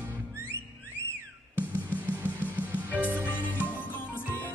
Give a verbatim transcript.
(no speech)